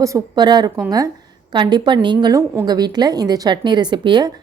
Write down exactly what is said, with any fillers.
சூப்பராக இருக்குங்க. கண்டிப்பாக நீங்களும் உங்கள் வீட்டில் இந்த சட்னி ரெசிப்பியை